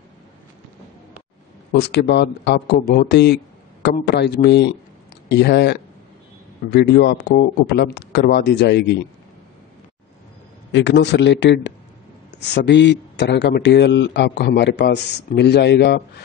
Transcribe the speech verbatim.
उसके बाद आपको बहुत ही कम प्राइस में यह वीडियो आपको उपलब्ध करवा दी जाएगी। इग्नू से रिलेटेड सभी तरह का मटेरियल आपको हमारे पास मिल जाएगा।